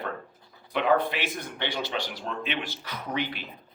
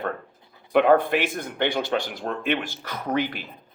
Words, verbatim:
But our faces and facial expressions were, it was creepy.